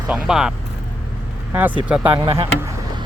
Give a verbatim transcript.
สองบาทห้าสิบสตางค์นะฮะ